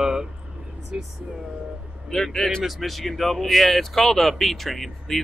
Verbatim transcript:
Uh, is this uh, their famous Michigan doubles? Yeah, it's called a B train. These